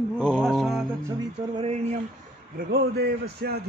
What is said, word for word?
भूर्भास्वातत्सवितुर्वरेण्यं भृगो देवस्य